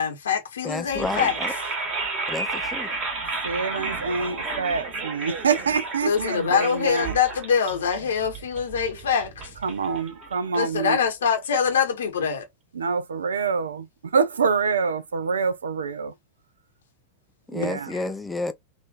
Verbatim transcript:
And fact feelings ain't right. facts. That's the truth. Feelings ain't facts, man. Listen, if I don't hear nothing else, I hear feelings ain't facts. Come on, come on. Listen, man. I gotta start telling other people that. No, for real. for real, for real, for real. Yes, yeah. yes, yes.